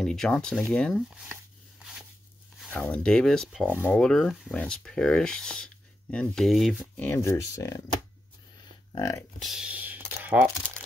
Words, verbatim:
Randy Johnson again. Alan Davis, Paul Molitor, Lance Parrish, and Dave Anderson. All right, top